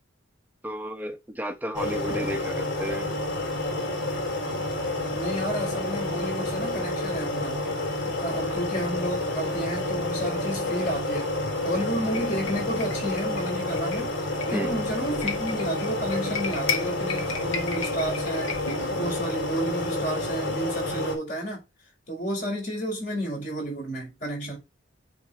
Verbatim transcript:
तो ज्यादातर हॉलीवुड ही देखा करते हैं। नहीं यार, असल में बॉलीवुड से ना कनेक्शन है अपना। अब क्योंकि हम लोग करते हैं तो वो सारी चीज़ फील आती है। हॉलीवुड मूवी देखने को तो अच्छी है, मना नहीं कर रहा मैं, लेकिन हम्म। उनसे ना वो फील नहीं आती, वो कनेक्शन नहीं आती जो अपने हॉलीवुड स्टार्स हैं, वो सॉरी बॉलीवुड स्टार्स हैं, इन सबसे जो होता है ना, तो वो सारी चीज़ें उसमें नहीं होती हॉलीवुड में कनेक्शन।